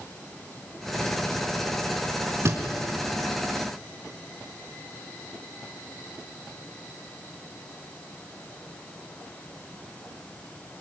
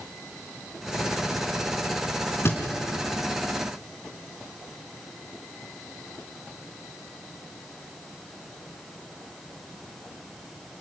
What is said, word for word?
(no speech)